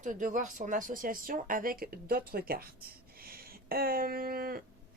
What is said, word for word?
de voir son association avec d'autres cartes. Euh,